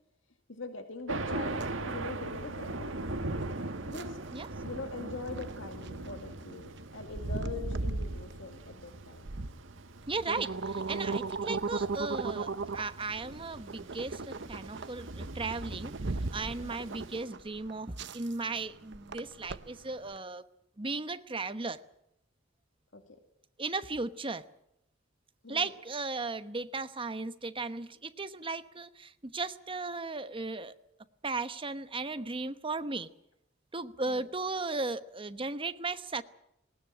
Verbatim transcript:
If you're getting the chance, you know, to do it, just Yes. you know, enjoy the kind for the food and indulge in video for a bit time. Yeah, right. And I think like uh, uh, I, I am a biggest fan of uh, traveling, and my biggest dream of in my this life is uh, uh, being a traveler Okay. in a future. Like Mm-hmm. uh, data science, data analytics, it is like uh, just uh, uh, a passion and a dream for me to uh, Mm-hmm. to uh, uh, generate my success